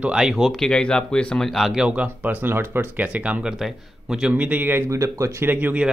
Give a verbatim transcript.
तो I hope कि guys आपको ये समझ आ गया होगा पर्सनल हॉटस्पॉट्स कैसे काम करता है। मुझे उम्मीद है कि गाइज वीडियो आपको अच्छी लगी होगी।